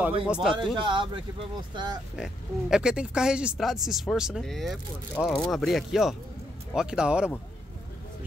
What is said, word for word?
Vou mostrar tudo. Já abro aqui pra mostrar. É. O... é porque tem que ficar registrado esse esforço, né? É, pô. Ó, vamos abrir aqui, ó. Ó que da hora, mano.